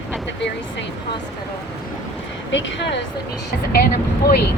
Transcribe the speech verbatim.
at the very same hospital. Because, let me show you, as an employee,